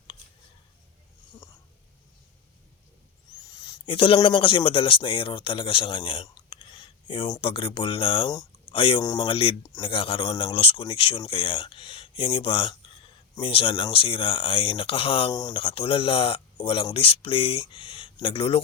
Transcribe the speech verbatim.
Ito lang naman kasi madalas na error talaga sa kanya. Yung pag-revolve ng, ay yung mga lead nagkakaroon ng lost connection. Kaya yung iba, minsan ang sira ay nakahang, nakatulala, walang display, nagluloko.